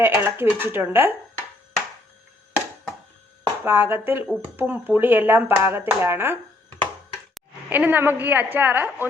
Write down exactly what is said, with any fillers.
ഇളക്കി വെച്ചിട്ടുണ്ട്. പാകത്തിൽ ഉപ്പും പുളിയെല്ലാം പാകത്തിലാണ്. ഇനി നമുക്ക് ഈ അച്ചാർ